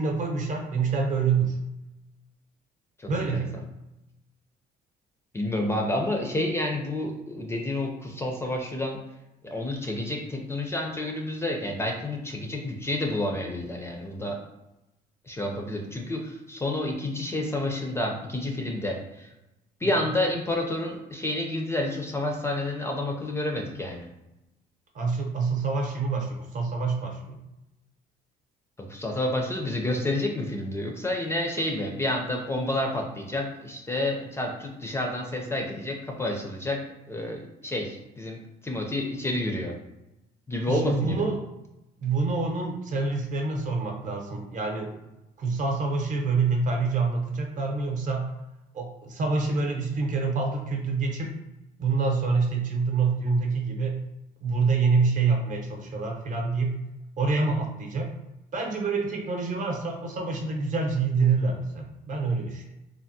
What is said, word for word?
Ne koymuşlar? Demişler böyle dur. Çok böyle. Enteresan. Bilmiyorum abi ama şey yani bu dediğin o kutsal savaşçıdan onu çekecek teknoloji ancak önümüzde. Yani belki onu çekecek bütçeyi de bulamayabilirler yani. Bu da şey yapabilir. Çünkü son o ikinci şey savaşında, ikinci filmde bir anda imparatorun şeyine girdiler. Hiç o savaş sahnelerini adam akıllı göremedik yani. Asıl, asıl savaş şimdi başlıyor. Kutsal savaş başlıyor. Kutsal savaş başlıyor. Bize gösterecek mi filmde? Yoksa yine şey mi? Bir anda bombalar patlayacak. İşte çarpıcı dışarıdan sesler gelecek. Kapı açılacak. Ee, şey bizim Timothy içeri yürüyor. Gibi olmasın gibi. Bunu, bunu onun senaristlerine sormak lazım. Yani Kutsal Savaşı böyle detaylıca anlatacaklar mı? Yoksa o savaşı böyle üstünkörü paldır küldür geçip bundan sonra işte Children of Dune'daki gibi burada yeni bir şey yapmaya çalışıyorlar falan deyip oraya mı atlayacak? Bence böyle bir teknoloji varsa o savaşı da güzelce yedirirler bize. Ben öyle düşünüyorum.